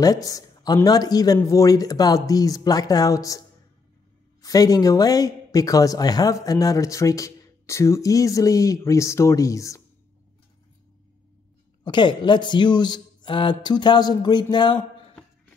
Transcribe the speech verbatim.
Let's, I'm not even worried about these blacked outs fading away because I have another trick to easily restore these. Okay, let's use uh, two thousand grid now.